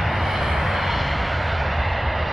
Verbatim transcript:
(no speech)